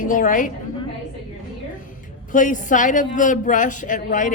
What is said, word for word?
Angle right. Place side of the brush at right